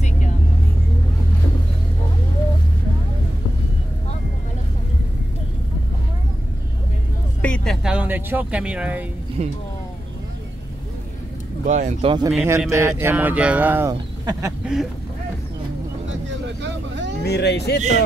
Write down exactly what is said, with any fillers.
Viste hasta donde choque, mira ahí. Va, entonces mi, mi gente hemos llegado. Mi reycito.